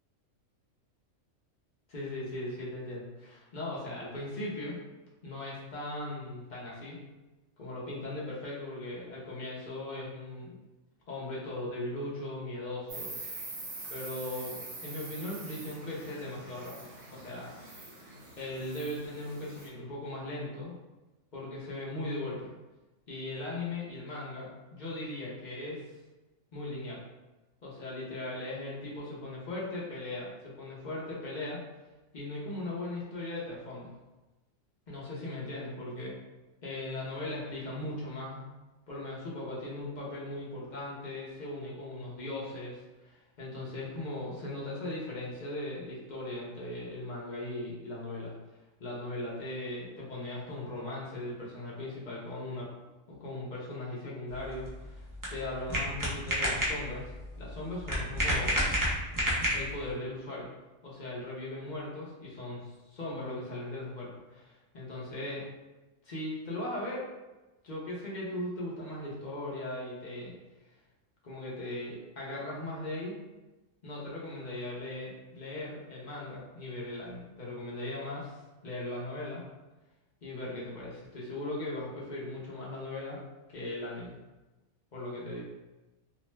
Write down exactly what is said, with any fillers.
Sí, sí, sí, sí, te entiendo. No, o sea, al principio no es tan, tan así como lo pintan de perfecto, porque al comienzo es un hombre todo debilucho, miedoso, pero en mi opinión Lee Seung-gi es demasiado rápido. O sea, él debe tener un crecimiento un poco más lento porque se ve muy de golpe. Y el anime y el manga, yo diría que es muy lineal. O sea, literal, es el tipo se pone fuerte, pelea, se pone fuerte, pelea, y no hay como una buena historia de trasfondo. No sé si me entiendes, porque eh, la novela explica mucho más. Por lo menos su papá tiene un papel muy importante, se une con unos dioses. Entonces, como se nota esa diferencia de, de historia entre el manga y, y la novela. La novela te, te pone hasta un romance del personaje principal con, una, con un personaje secundario. Te habla más un poquito de las sombras. Las sombras son como el poder del usuario. O sea, él revive muertos y son sombras lo que salen de los cuerpos. Entonces, si te lo vas a ver, yo que sé que tú te gusta más la historia y te como que te agarras más de ahí, no te recomendaría leer, leer el manga ni ver el anime. Te recomendaría más leer la novela y ver qué te parece. Estoy seguro que vas a preferir mucho más la novela que el anime, por lo que te digo.